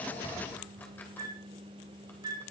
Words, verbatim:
(no speech)